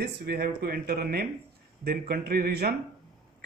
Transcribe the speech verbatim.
this we have to enter a name, then country region,